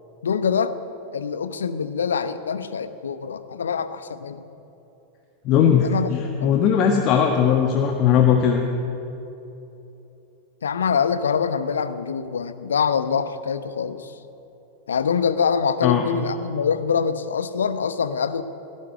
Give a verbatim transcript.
دونجا ده اللي اقسم بالله لعيب، ده مش لعيب كوره، انا بلعب احسن منه. دونج. انا ب... هو دونج بحس بتاع لقطة برضه شبه كهربا كده. يا عم على الاقل كهربا كان بيلعب وبيجيب اجوان، ده على الله حكايته خالص. يعني دونجا ده انا معترف بيه من اه. قبل ما يروح بيراميدز، اصلا اصلا من قبل